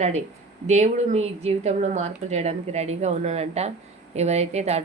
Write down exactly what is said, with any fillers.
Ready. దేవుడు మీ జీవితంలో మార్పులు చేయడానికి రెడీగా ఉన్నాడంట. ఎవరైతే